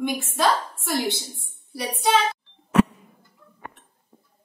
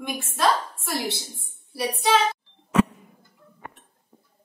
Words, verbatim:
mix the solutions. Let's start.